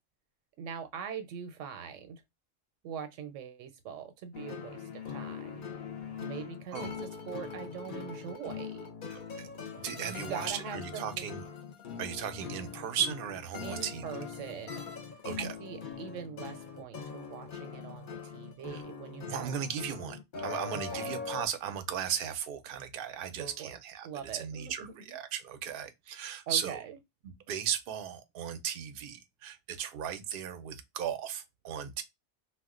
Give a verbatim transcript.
Now, I do find watching baseball to be a waste of time. Maybe 'cause it's a Oh. sport I don't enjoy. Do have you You gotta watched it are have you talking some are you talking in person or at home with In TV? person. I Okay. see even less point to watching it on the TV when you Well, I'm have gonna give you one. I'm I'm gonna give you a posi I'm a glass half full kinda guy, I Go just for it. can't have it, Love it's a it. knee-jerk reaction, okay? So, Okay. baseball on TV, it's right there with golf on T